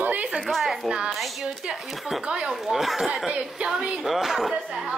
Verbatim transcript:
Please go and night. You you forgot your wallet. You tell me the時候。